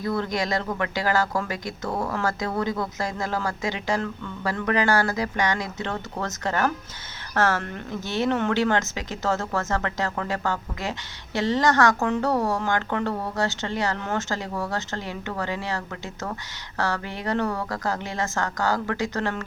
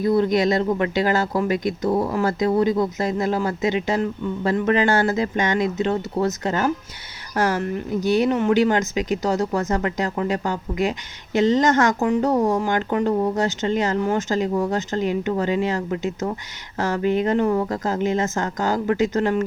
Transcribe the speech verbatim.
ಇವ್ರಿಗೆ ಎಲ್ಲರಿಗೂ ಬಟ್ಟೆಗಳು ಹಾಕೊಬೇಕಿತ್ತು, ಮತ್ತು ಊರಿಗೆ ಹೋಗ್ತಾ ಇದ್ನಲ್ಲ, ಮತ್ತೆ ರಿಟರ್ನ್ ಬಂದ್ಬಿಡೋಣ ಅನ್ನೋದೇ ಪ್ಲ್ಯಾನ್ ಇದ್ದಿರೋದಕ್ಕೋಸ್ಕರ ಏನು ಮುಡಿ ಮಾಡಿಸ್ಬೇಕಿತ್ತು, ಅದಕ್ಕೆ ಹೊಸ ಬಟ್ಟೆ ಹಾಕ್ಕೊಂಡೆ ಪಾಪುಗೆ. ಎಲ್ಲ ಹಾಕ್ಕೊಂಡು ಮಾಡಿಕೊಂಡು ಹೋಗೋ ಅಷ್ಟರಲ್ಲಿ ಆಲ್ಮೋಸ್ಟ್ ಅಲ್ಲಿಗೆ ಹೋಗೋ ಅಷ್ಟರಲ್ಲಿ ಎಂಟೂವರೆನೇ ಆಗಿಬಿಟ್ಟಿತ್ತು. ಬೇಗನೂ ಹೋಗೋಕ್ಕಾಗಲಿಲ್ಲ, ಸಾಕಾಗ್ಬಿಟ್ಟಿತ್ತು ನಮಗೆ.